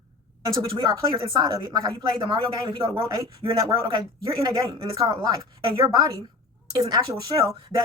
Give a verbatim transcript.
into which we are players inside of it. Like how you play the Mario game, if you go to World eight, you're in that world, okay, you're in a game, and it's called life. And your body is an actual shell that